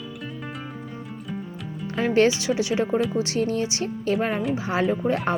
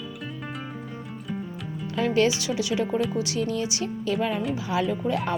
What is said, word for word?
আমি বেশ ছোট ছোট করে কুচিয়ে নিয়েছি। এবার আমি ভালো করে